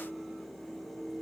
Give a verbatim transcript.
(no speech)